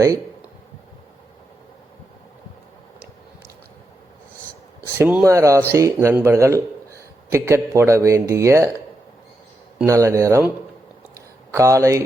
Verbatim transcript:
சிம்ம ராசி நண்பர்கள் டிக்கெட் போட வேண்டிய நல்ல நேரம் காலை